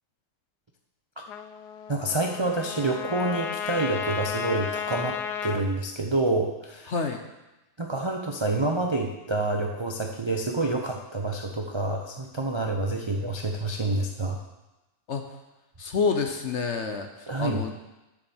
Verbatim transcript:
なんか最近私旅行に行きたい欲がすごい高まってるんですけど、はい。なんかハルトさん今まで行った旅行先ですごい良かった場所とか、そういったものあればぜひ教えてほしいんですが。あ、そうですね。あの、はい。